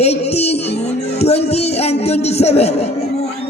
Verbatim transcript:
eighty, twenty, and twenty-seven.